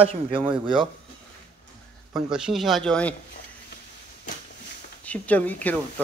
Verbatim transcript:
하시면 병어이고요. 보니까 싱싱하죠. 십 점 이 킬로그램부터